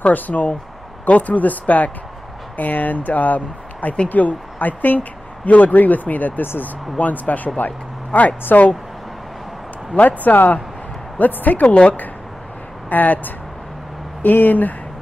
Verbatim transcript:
personal. Go through the spec, and um, I think you'll I think you'll agree with me that this is one special bike. All right, so let's uh, let's take a look at in